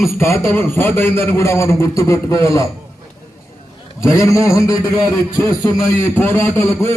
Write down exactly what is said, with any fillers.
Start start అయిందని కూడా మనం గుర్తుపెట్టుకోవాలా. జగన్మోహన్ రెడ్డి గారు చేస్తున్న ఈ పోరాటాలకు